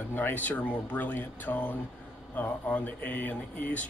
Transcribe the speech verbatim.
a nicer, more brilliant tone uh, on the A and the E string.